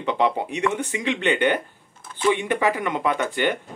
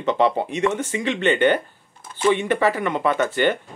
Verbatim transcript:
இப்போ பார்ப்போம். இது வந்து சிங்கிள் பிளேடு. ஸோ இந்த பேட்டர்ன் நம்ம பார்த்தாச்சு.